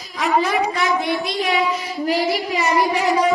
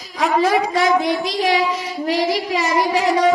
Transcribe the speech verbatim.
Upload कर देती है। मेरी प्यारी बहनों